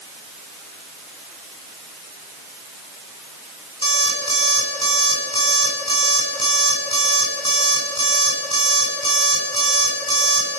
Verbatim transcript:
(no speech)